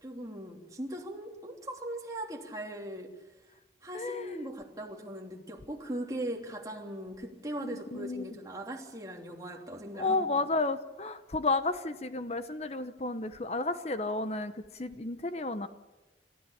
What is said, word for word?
조금 진짜 섬, 엄청 섬세하게 잘 하시는 것 같다고 저는 느꼈고 그게 가장 극대화돼서 보여진 게 음. 저는 아가씨라는 영화였다고 어, 생각합니다. 맞아요. 저도 아가씨 지금 말씀드리고 싶었는데 그 아가씨에 나오는 그 집 인테리어나